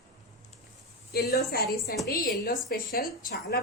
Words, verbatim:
yellow saris అండి, yellow special చాలా